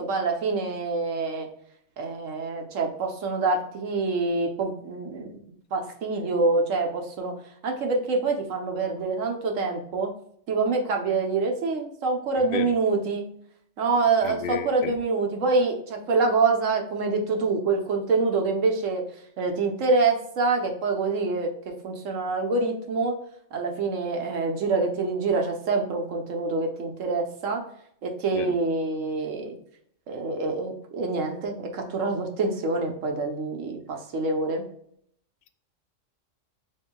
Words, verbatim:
poi alla fine eh, cioè, possono darti co- fastidio, cioè possono, anche perché poi ti fanno perdere tanto tempo, tipo a me capita di dire sì, sto È ancora due vero, minuti, no, è eh, sto ancora due vero. minuti, poi c'è quella cosa, come hai detto tu, quel contenuto che invece eh, ti interessa, che è poi così che, che funziona l'algoritmo, alla fine eh, gira che ti rigira, c'è sempre un contenuto che ti interessa e ti... Vero. E, e- e niente, e cattura la tua attenzione e poi da lì passi le ore.